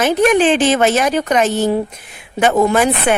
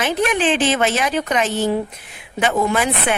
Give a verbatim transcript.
My dear lady, why are you crying? The woman said,